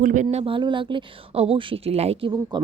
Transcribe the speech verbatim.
ভুলবেন না। ভালো লাগলে অবশ্যই একটি লাইক এবং কমেন্ট